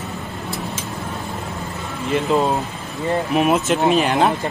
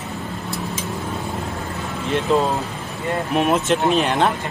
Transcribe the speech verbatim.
ये तो मोमोज चटनी है ना।